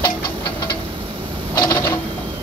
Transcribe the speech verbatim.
(no speech)